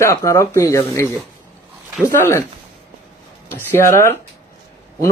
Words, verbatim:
একটা আপনারাও পেয়ে যাবেন। এই যে বুঝতে পারলেন, সিআরআর